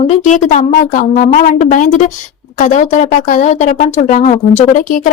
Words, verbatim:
கேக்குது அம்மாவுக்கு. அவங்க அம்மா வந்துட்டு பயந்துட்டு கதவு திறப்பா கதவு திறப்பான்னு சொல்றாங்க. அவன் கொஞ்சம் கூட கேட்கற